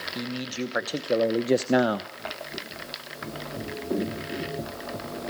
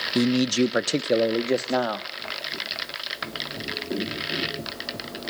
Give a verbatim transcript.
He needs you particularly just now.